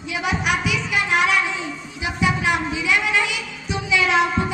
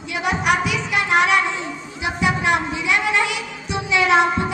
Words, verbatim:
ये बस आतिश का नारा नहीं, जब तक राम हृदय में नहीं तुमने राम